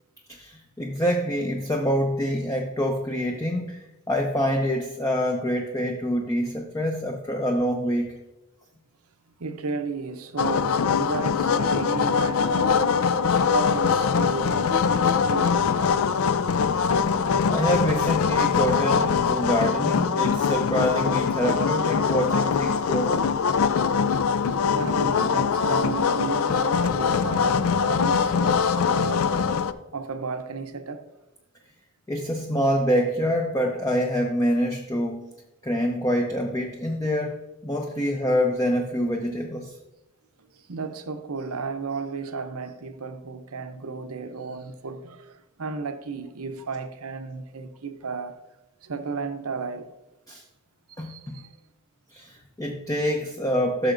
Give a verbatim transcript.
Exactly, it's about the act of creating. I find it's a great way to de stress after a long week. It really is. So, besides taking time off, what's been on your mind lately? I have recently gotten into gardening. It's surprisingly therapeutic watching things grow. Of a balcony setup? It's a small backyard, but I have managed to cram quite a bit in there, mostly herbs and a few vegetables. That's so cool. I've always admired people who can grow their own food. I'm lucky if I can eh, keep a succulent alive. It takes uh,